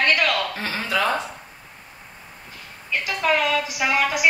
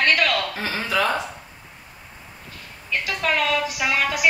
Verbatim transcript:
Gitu loh. Mm-mm, terus? Itu kalau bisa mengatasi